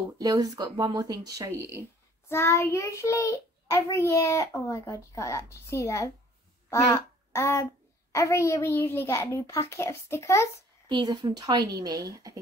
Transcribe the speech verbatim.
Lils has got one more thing to show you. So usually every year, oh my god, you can't actually see them, but yeah. um, every year we usually get a new packet of stickers. These are from Tiny Me, I think.